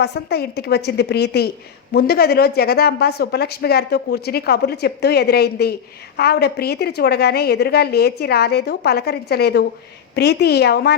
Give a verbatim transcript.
వసంత ఇంటికి వచ్చింది ప్రీతి. ముందు గదిలో జగదాంబ సుబ్బలక్ష్మి గారితో కూర్చుని కబుర్లు చెప్తూ ఎదురైంది. ఆవిడ ప్రీతిని చూడగానే ఎదురుగా లేచి రాలేదు, పలకరించలేదు. ప్రీతి ఈ అవమానం